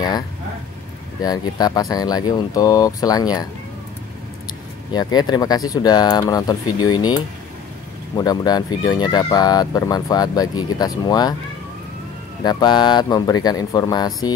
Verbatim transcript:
ya. Dan kita pasangin lagi untuk selangnya. Ya oke, terima kasih sudah menonton video ini. Mudah-mudahan videonya dapat bermanfaat bagi kita semua, dapat memberikan informasi